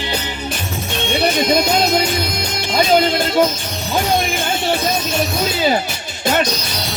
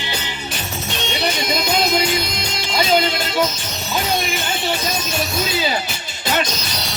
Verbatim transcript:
எங்களுக்கு சிறப்பான முறையில் ஆதரவு கிடைக்கும். ஆதரவு அரசு கூடிய